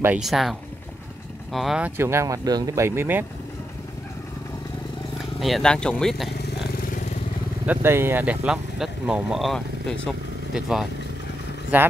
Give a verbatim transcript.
bảy sao. Có chiều ngang mặt đường đến bảy mươi mét. Hiện đang trồng mít này. Đất đây đẹp lắm, đất màu mỡ, tươi xốp tuyệt vời. Giá